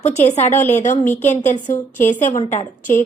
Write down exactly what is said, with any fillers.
తప్పు చేశాడో లేదో మీకేం తెలుసు, చేసే ఉంటాడు.